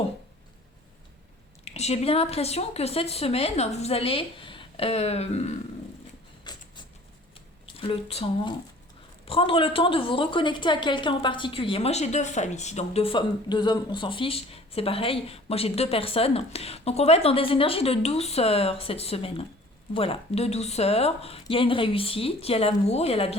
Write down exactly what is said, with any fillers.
j'ai bien l'impression que cette semaine, vous allez euh, le temps, prendre le temps de vous reconnecter à quelqu'un en particulier. Moi, j'ai deux femmes ici, donc deux femmes, deux hommes, on s'en fiche, c'est pareil. Moi, j'ai deux personnes. Donc, on va être dans des énergies de douceur cette semaine. Voilà, de douceur. Il y a une réussite, il y a l'amour, il y a la bienveillance.